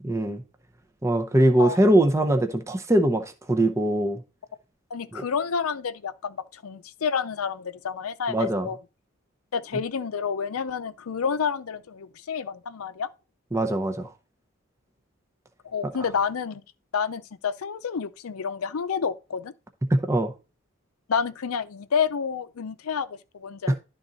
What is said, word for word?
음. 와, 그리고 아, 새로 온 사람들한테 좀 텃세도 막 부리고, 아니, 뭐, 그런 사람들이 약간 막 정치질하는 사람들이잖아, 맞아. 회사에서. 진짜 제일 힘들어. 왜냐면은 그런 사람들은 좀 욕심이 많단 말이야. 맞아, 맞아. 어, 근데 아, 나는, 나는 진짜 승진 욕심 이런 게 한 개도 없거든? 어. 나는 그냥 이대로 은퇴하고 싶어, 뭔지 알지?